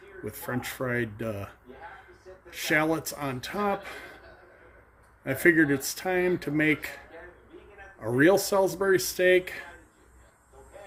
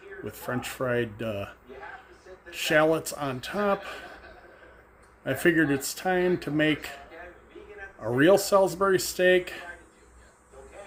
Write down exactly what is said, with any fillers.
with French fried uh, shallots on top. I figured it's time to make a real Salisbury steak.